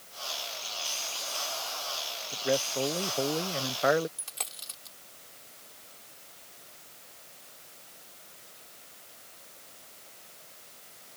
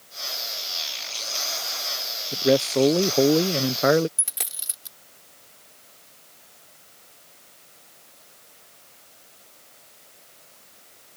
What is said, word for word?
It rests solely, wholly, and entirely